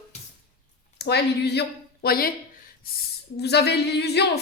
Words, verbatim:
Ouais, l'illusion. Vous voyez? Vous avez l'illusion, en